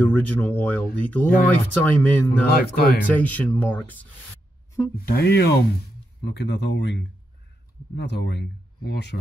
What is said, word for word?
original oil. The lifetime yeah, in uh, quotation marks. Damn! Look at that O-ring. Not O-ring. Washer.